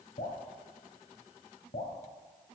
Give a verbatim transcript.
(no speech)